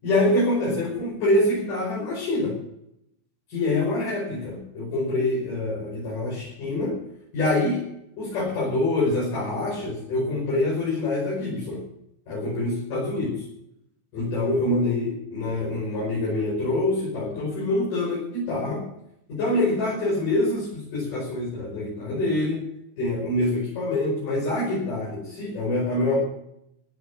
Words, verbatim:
E aí o que acontece? Eu comprei essa guitarra na China, que é uma réplica. Eu comprei uh, a guitarra na China, e aí os captadores, as tarraxas, eu comprei as originais da Gibson. Aí eu comprei nos Estados Unidos. Então eu mandei, né, uma amiga minha trouxe e tal. Então eu fui montando a guitarra. Então a minha guitarra tem as mesmas especificações da, da guitarra dele, tem o mesmo equipamento, mas a guitarra em si é a mesma